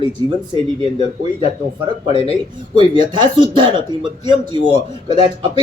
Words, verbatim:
જીવન શૈલીની અંદર કોઈ જાતનો ફરક પડે નહીં, કોઈ વ્યથા સુદ્ધા નથી, મધ્યમ જીવો. કદાચ